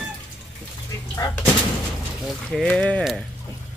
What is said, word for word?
โอเค